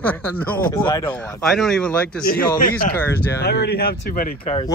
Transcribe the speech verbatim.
No. Because I don't want to. I don't even like to see all these cars down here. I already have too many cars.